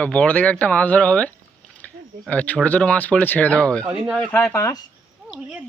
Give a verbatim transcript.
বড় দেখে একটা মাছ ধরা হবে, ছোট ছোট মাছ পড়লে ছেড়ে দেওয়া হবে। কদিন আগে খায় পাঁচ